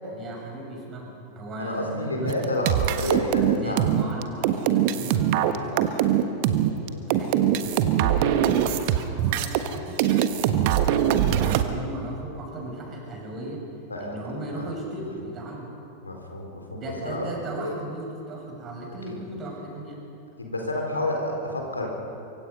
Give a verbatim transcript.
يا حبيبي اسمعوا، هو دلوقتي ده نوع المهندسين اللي هم بيشتغلوا في الحاجات دي هم بياخدوا اكتر من حق الاهلاويه ان هم يروحوا يشتروا ويدعموا. ده ده ده توحد، نسبه توحد على كل المتوحدين يعني. بس انا بحاول افكر